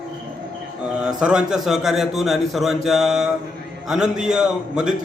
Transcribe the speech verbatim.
सर्वांच्या सहकार्यातून आणि सर्वांच्या आनंदीय मदती